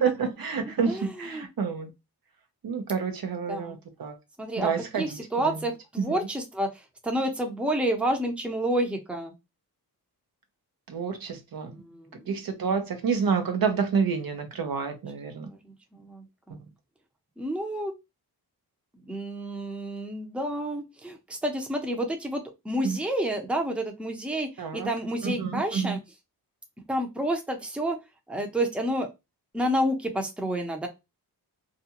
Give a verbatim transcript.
Вот. Ну, короче говоря, Да. вот так. Смотри, а в Да, и каких сходить ситуациях куда-нибудь. Мгм. творчество становится более важным, чем логика? Творчество. В М. каких ситуациях? Не знаю, когда вдохновение накрывает, Творчество наверно. важнее, чем логика. Вот. Ну, м, да. Кстати, смотри, вот эти вот музеи, да, вот этот музей и Так. там музей Мгм, Каща, мгм. там просто всё, э, то есть оно на науке построено, да.